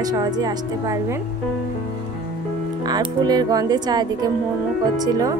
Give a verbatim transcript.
সহজেই আসতে পারবেন। আর ফুলের গন্ধে চারিদিকে মোমো করছিল।